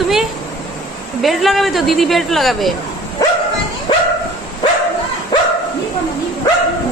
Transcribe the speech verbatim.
তুমি বেল্ট লাগাবে তো? দিদি বেল্ট লাগাবে।